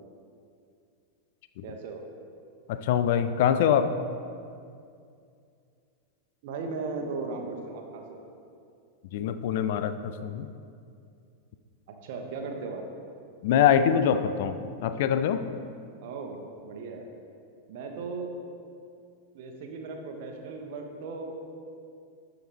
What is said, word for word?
कैसे हो? अच्छा हूँ भाई। कहाँ से हो आप? भाई मैं तो रामपुर से हूँ, आप कहाँ से हो? जी मैं पुणे महाराष्ट्र से हूँ। अच्छा, क्या करते हो आप? मैं आईटी में जॉब करता हूँ। आप क्या करते हो? ओह, बढ़िया है। मैं तो, वैसे कि मेरा प्रोफेशनल वर्क तो